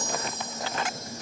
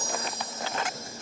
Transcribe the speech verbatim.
(no speech)